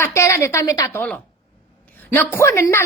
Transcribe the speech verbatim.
ta te ra de ta me ta to lo na kho na